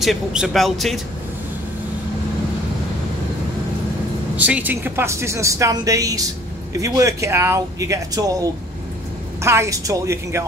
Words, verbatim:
Tip-ups are belted. Seating capacities and standees. If you work it out, you get a total, highest total you can get